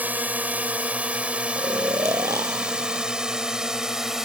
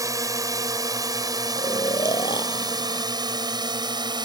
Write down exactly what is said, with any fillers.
(no speech)